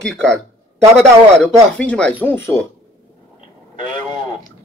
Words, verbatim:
Que cara. Tava da hora. Eu tô afim de mais um, senhor? Eu